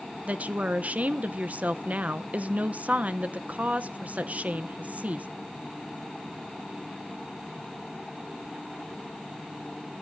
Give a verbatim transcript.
That you are ashamed of yourself now is no sign that the cause for such shame has ceased.